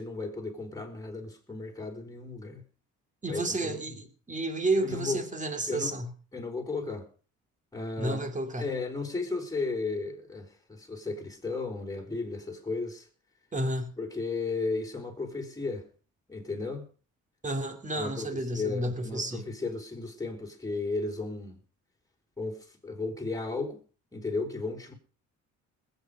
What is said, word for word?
não vai poder comprar nada no supermercado em nenhum lugar. E aí, você e, e, e aí o que você vou, ia fazer nessa eu sessão? Não, eu não vou colocar. Uh, não vai colocar. É, não sei se você, se você é cristão, lê a Bíblia, essas coisas, uhum. porque isso é uma profecia, entendeu? Uhum. Não, uma não sabia dessa da profecia. Uma profecia dos fim dos tempos, que eles vão, vão, vão criar algo, entendeu? Que vão